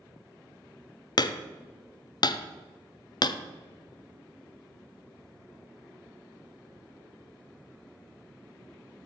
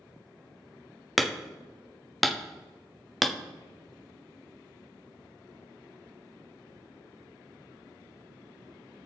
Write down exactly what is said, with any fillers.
(no speech)